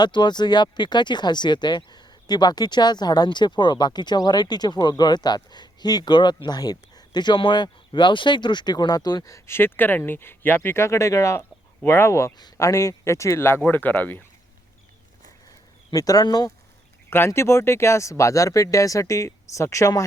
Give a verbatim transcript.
महत्त्वाचं या पिकाची खासियत आहे की बाकीच्या झाडांचे फळं, बाकीच्या व्हरायटीचे फळं गळतात, ही गळत नाहीत. त्याच्यामुळे व्यावसायिक दृष्टिकोनातून शेतकऱ्यांनी या पिकाकडे गळा वळावं आणि याची लागवड करावी. मित्रांनो, क्रांती बायोटेक यास बाजारपेठ द्यायसाठी सक्षम आहे.